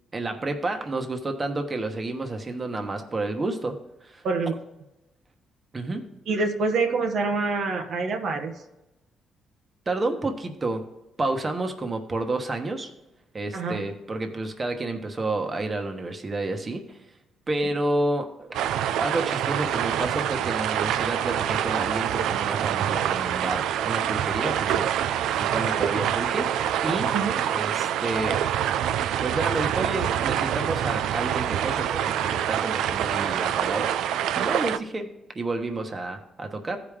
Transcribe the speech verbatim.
En la prepa nos gustó tanto que lo seguimos haciendo nada más por el gusto. Por- Ujú. Y después de ahí comenzaron a, a ir a bares. Tardó un poquito, pausamos como por dos años, este, Ajá. porque pues cada quien empezó a ir a la universidad y así, pero algo chistoso que me pasó fue que en la universidad de repente un ambiente comenzó a vender como un bar, una pulquería, porque se come todavía pulque, y Ujú. este, pues ya me dijo, oye, necesitamos a alguien que toque porque pues está como que muy apagado. Y ya les dije, y volvimos a, a tocar.